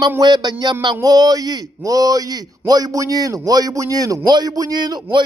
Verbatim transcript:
mamweba nyama ngoyi ngoyi ngoyi bunyino ngoyi bunyino ngoyi bunyino ngoyi